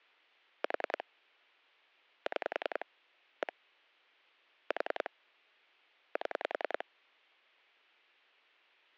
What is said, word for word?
(no speech)